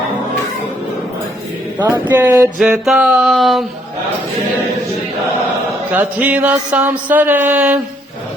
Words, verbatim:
Takie jeta, kathina samsare,